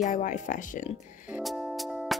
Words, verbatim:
D I Y fashion.